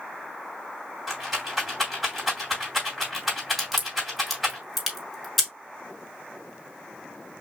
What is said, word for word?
(no speech)